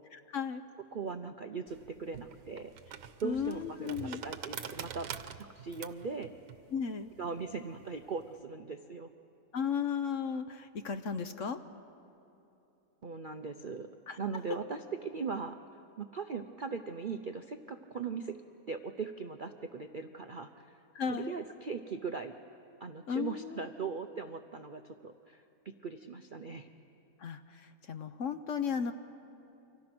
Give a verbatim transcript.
はい。そこはなんか譲ってくれなくて、うどうしてもパフェがーん。食べたいって言って、またタクシー呼んで、ええ。違う店にまた行こうとするんですよ。ああ、行かれたんですか？そうなんです。なので私的には、ま、パフェ食べてもいいけど、せっかくこの店でお手拭きも出してくれてるから、とはい。りあえずケーキぐらい、あの、うー注文したらん。どうって思ったのがちょっとびっくりしましたね。あ、じゃあもうほんとにあの